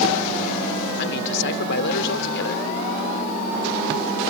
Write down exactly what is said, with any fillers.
I mean, decipher my letters altogether.